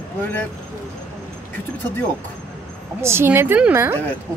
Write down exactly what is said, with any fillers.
Böyle kötü bir tadı yok. Ama çiğnedin mi? Evet. O